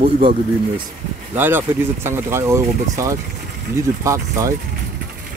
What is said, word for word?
wo übergeblieben ist. Leider für diese Zange drei Euro bezahlt. Lidl Parkside.